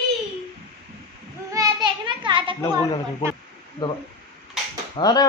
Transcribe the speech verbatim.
मैं देखना कहाँ तक। अरे